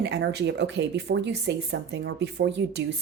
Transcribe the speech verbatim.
an energy of, okay, before you say something or before you do